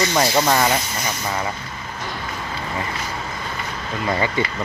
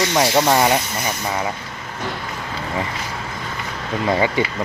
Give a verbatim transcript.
รุ่นใหม่ก็มาแล้วนะครับมาแล้วรุ่นใหม่ก็ติด